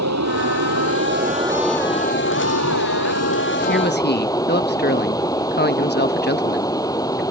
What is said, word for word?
Here was he, Philip Sterling, calling himself a gentleman.